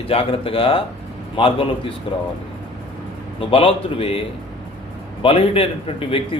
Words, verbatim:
జాగ్రత్తగా మార్గంలోకి తీసుకురావాలి. నువ్వు బలవంతుడివి, బలహీనైనటువంటి వ్యక్తి